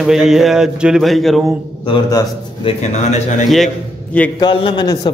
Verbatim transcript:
भाई ये एक्चुअली भाई करूँ जबरदस्त। देखे नहाने छाने ये ये कल ना मैंने